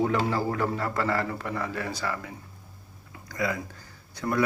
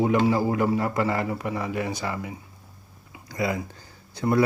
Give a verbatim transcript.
Ulam na ulam na, panalo panalo yan sa amin. Ayan. Simula